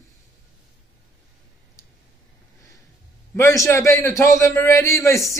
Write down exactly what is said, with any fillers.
Moshe Rabbeinu told them already,